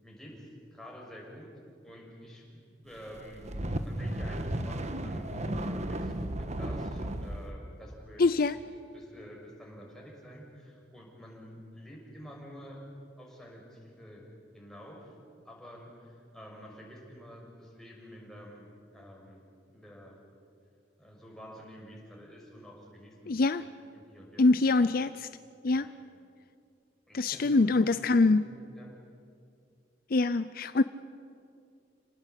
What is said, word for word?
Mir geht's gerade sehr gut und ich ähm, denke einfach mal, dass äh, das Projekt Ja. bis, äh, bis dann dann fertig sein und man lebt immer nur auf seine Ziele hinauf, aber ähm, man vergisst immer das Leben in der, ähm, in der äh, so wahrzunehmen, wie es gerade ist und auch zu genießen Ja, im Hier und im Jetzt. Hier und Jetzt. Ja, Genau. Und das kennst du das stimmt und auch? das kann Ja, und